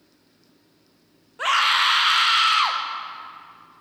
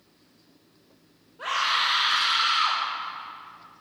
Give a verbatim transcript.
(no speech)